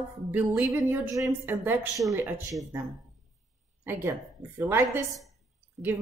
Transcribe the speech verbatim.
believe in your dreams, and actually achieve them. Again, if you like this, give